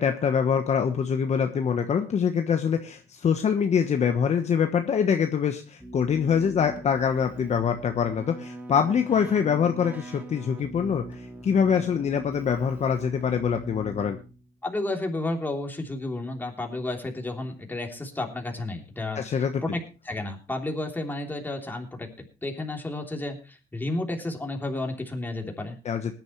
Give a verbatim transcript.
ট্যাবটা ব্যবহার করা উপযোগী বলে আপনি মনে করেন। তো সেক্ষেত্রে আসলে সোশ্যাল মিডিয়া যে ব্যবহারের যে ব্যাপারটা এটা কিন্তু বেশ কঠিন হয়ে যায় যা তার কারণে আপনি ব্যবহারটা করেন না। তো পাবলিক ওয়াইফাই ব্যবহার করা কি সত্যিই ঝুঁকিপূর্ণ? কিভাবে আসলে নিরাপদে ব্যবহার করা যেতে পারে বলে আপনি মনে করেন? পাবলিক ওয়াইফাই ব্যবহার করা অবশ্যই ঝুঁকিপূর্ণ। কারণ পাবলিক ওয়াইফাই তে যখন এটার অ্যাক্সেস তো আপনার কাছে নাই। এটা হ্যাঁ, সেটা তো ঠিক। প্রটেক্ট থাকে না। পাবলিক ওয়াইফাই মানে তো এটা হচ্ছে আনপ্রটেক্টেড। তো এখানে আসলে হচ্ছে যে রিমোট অ্যাক্সেস অনেকভাবে অনেক কিছু নেয়া যেতে পারে। দেওয়া যেত